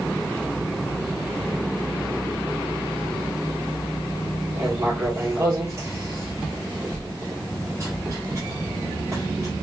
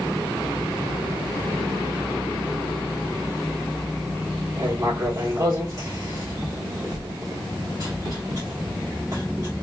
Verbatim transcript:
There's my girl Lane Mosey.